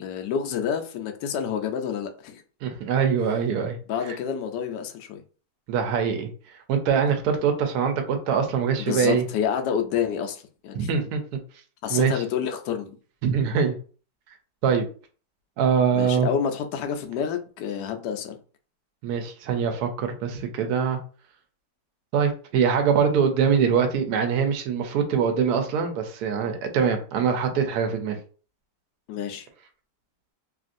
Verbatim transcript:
آه، لغز ده في انك تسأل هو جماد ولا لا. ايوه ايوه ايوه. بعد كده الموضوع بيبقى اسهل شويه. ده حقيقي. وانت يعني اخترت قطة عشان عندك قطة اصلا ما جاش في بالظبط، بالي. هي قاعده قدامي اصلا يعني. حسيتها ماشي. بتقول لي اختارني. طيب. ماشي، آه اول ما تحط حاجه في دماغك آه، هبدأ اسألك. ماشي، ثانية افكر بس كده. طيب، هي حاجة برضو قدامي دلوقتي، مع ان هي مش المفروض تبقى قدامي اصلا، بس يعني تمام، انا حطيت حاجة في دماغي. ماشي.